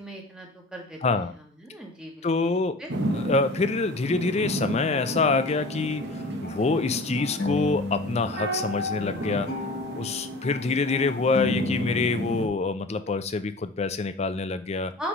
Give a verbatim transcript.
में इतना तो कर देते हैं हाँ। हम, है ना? जी, तो बिल्कुल। फिर? अ, फिर धीरे-धीरे समय ऐसा आ गया कि वो इस चीज़ को अपना हक समझने लग गया। उस फिर धीरे-धीरे हुआ ये कि मेरे वो अ, मतलब पर्स से भी खुद पैसे निकालने लग गया। हाँ।